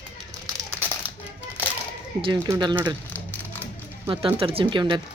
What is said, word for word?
ಜಿಮ್ಕಿ ಉಂಡಲ್ ನೋಡ್ರಿ, ಮತ್ತಂತಾರೆ ಜಿಮ್ಕಿ ಉಂಡಲ್.